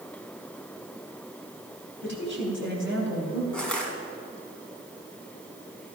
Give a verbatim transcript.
The teachings and example